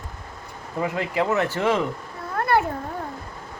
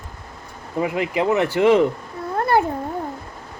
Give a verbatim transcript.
তোমরা সবাই কেমন আছো?